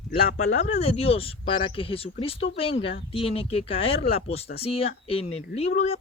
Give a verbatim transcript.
La palabra de Dios, para que Jesucristo venga, tiene que caer la apostasía en el libro de